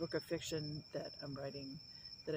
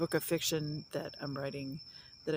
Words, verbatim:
book of fiction that I'm writing